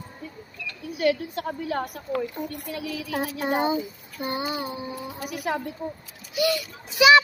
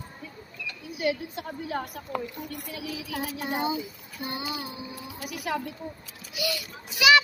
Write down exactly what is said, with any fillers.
Hindi, dun sa kabila, sa court. Yung pinagliliringan niya dati. Kasi sabi ko,